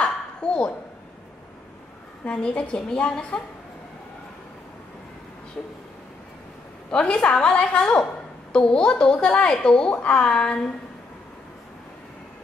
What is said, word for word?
พูดงานนี้จะเขียนไม่ยากนะคะตัวที่สามว่าอะไรคะลูกตูตูคืออะไรตูอ่าน